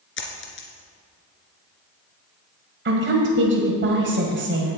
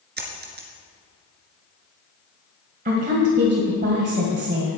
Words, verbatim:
I'd come to bid you goodbye, said the sailor.